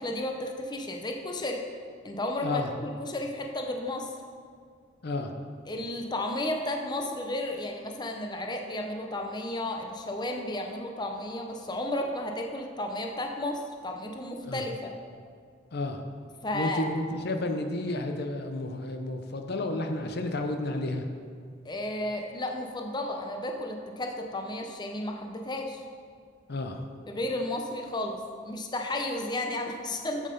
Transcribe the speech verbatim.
دي ما بتختفيش، يعني زي الكشري، انت عمرك ما هتاكل اه كشري في حته غير مصر. اه الطعميه بتاعت مصر غير، يعني مثلا العراق بيعملوا طعميه، الشوام بيعملوا طعميه، بس عمرك ما هتاكل الطعميه بتاعت مصر، طعميتهم اه مختلفه. اه ف وانت انت شايفه ان دي هتبقى مف- مفضله، ولا احنا عشان اتعودنا عليها؟ آه لا مفضله، انا باكل كلت الطعميه الشامي ما حبيتهاش، اه غير المصري خالص، مش تحيز يعني علشان